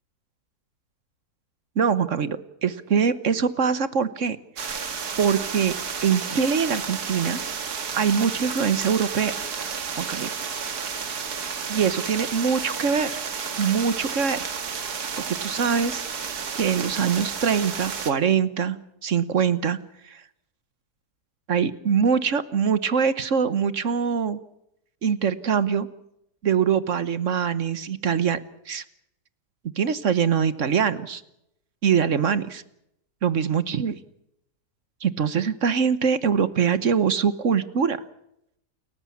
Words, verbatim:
No, Juan Camilo, es que eso pasa ¿por qué? Porque en Chile y en Argentina hay mucha influencia europea, Juan Camilo. Y eso tiene mucho que ver, mucho que ver, porque tú sabes que en los años treinta, cuarenta, cincuenta hay mucho, mucho éxodo, mucho intercambio de Europa, alemanes, italianos. Argentina está lleno de italianos y de alemanes, lo mismo Chile. Y entonces esta gente europea llevó su cultura